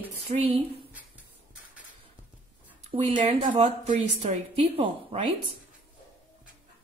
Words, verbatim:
three, we learned about prehistoric people, right?